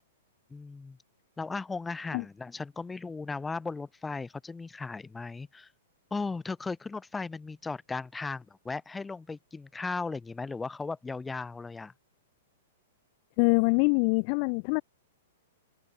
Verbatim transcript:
อืมแล้วอาหงอาหาอืมรน่ะฉันก็ไม่รู้นะว่าบนรถไฟเขาจะมีขายไหมโอ้เธอเคยขึ้นรถไฟมันมีจอดกลางทางแบบแวะให้ลงไปกินข้าวอะไรอย่างงี้ไหมหรือว่าเขาแบบยาวๆเลยอ่ะคือมันไม่มีถ้ามันถ้ามัน